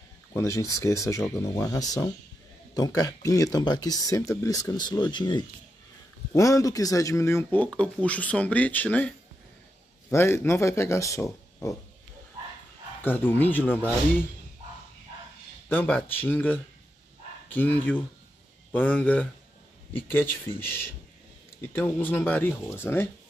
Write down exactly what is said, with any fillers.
quando a gente esquece, jogando alguma ração. Então carpinha, tambaqui sempre tá beliscando esse lodinho aí. Quando quiser diminuir um pouco, eu puxo o sombrite, né? Vai, não vai pegar sol, ó. Carduminho de lambari, tambatinga, quinguio, panga e catfish. E tem alguns lambari rosa, né?